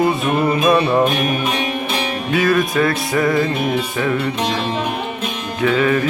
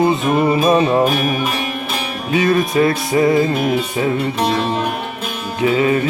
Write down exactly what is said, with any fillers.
uzun anam, bir tek seni sevdim. Geri